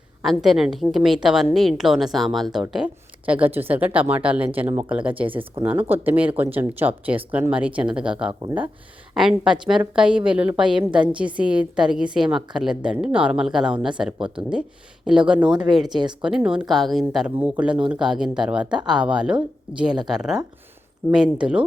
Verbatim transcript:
అంతేనండి, ఇంక మిగతావన్నీ ఇంట్లో ఉన్న సామాన్లతోటే చక్కగా చూసారుగా టమాటాలు నేను చిన్న ముక్కలుగా చేసేసుకున్నాను. కొత్తిమీర కొంచెం చాప్ చేసుకున్నాను, మరీ చిన్నదిగా కాకుండా. అండ్ పచ్చిమిరపకాయ వెల్లుల్లిపాయ ఏం దంచేసి తరిగేసి ఏం అక్కర్లేదండి, నార్మల్గా అలా ఉన్నా సరిపోతుంది. ఇలాగ నూనె వేడి చేసుకొని నూనె కాగిన తర్వాత మూకుళ్ళ నూనె కాగిన తర్వాత ఆవాలు, జీలకర్ర, మెంతులు,